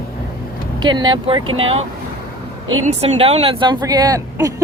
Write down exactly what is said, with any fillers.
Getting up, working out, eating some donuts, don't forget.